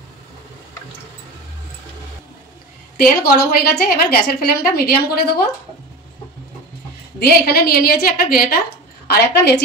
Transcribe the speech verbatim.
তেল গরম হয়ে গেছে, এবার গ্যাসের ফ্লেমটা মিডিয়াম করে দেবো। দিয়ে এখানে নিয়ে নিয়েছি একটা গ্রেটার আর একটা লেচি